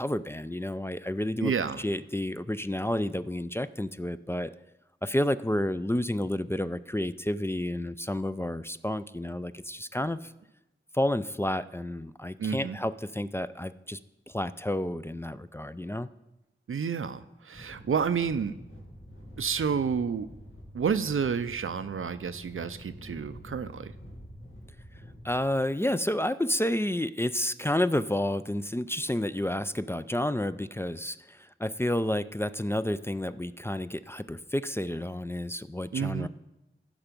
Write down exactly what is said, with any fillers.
cover band, you know? I I really do Yeah. appreciate the originality that we inject into it, but I feel like we're losing a little bit of our creativity and some of our spunk, you know? Like, it's just kind of fallen flat, and I can't Mhm. help to think that I've just plateaued in that regard, you know? Yeah. Well, I mean, so what is the genre, I guess, you guys keep to currently? Uh, yeah, so I would say it's kind of evolved, and it's interesting that you ask about genre because I feel like that's another thing that we kind of get hyper fixated on is what genre Mhm.